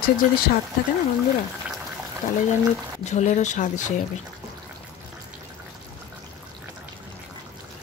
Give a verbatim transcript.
মাছের যদি স্বাদ থাকে না বন্ধুরা, তাহলে যেন ঝোলেরও স্বাদ এসে যাবে।